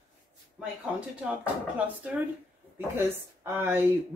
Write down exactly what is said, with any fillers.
my countertop too clustered because I